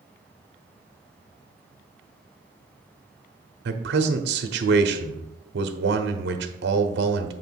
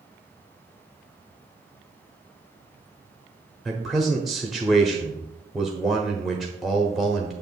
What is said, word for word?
My present situation was one in which all volunteers